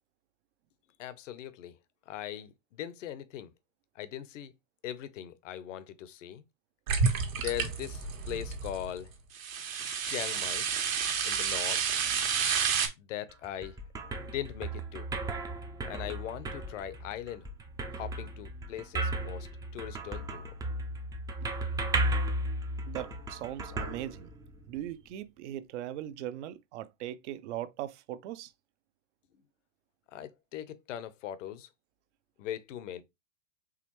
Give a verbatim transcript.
Absolutely. I didn't see anything. I didn't see everything I wanted to see. There's this place called Chiang Mai in the north that I didn't make it to, and I want to try island hopping to places most tourists don't do. That sounds amazing. Do you keep a travel journal or take a lot of photos? I take a ton of photos, way too many.